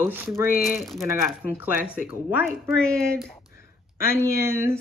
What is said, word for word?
Brioche bread. Then I got some classic white bread, onions,